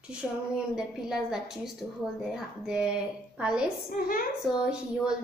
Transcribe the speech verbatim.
to show him the pillars that used to hold the the palace. Mm-hmm. So he hold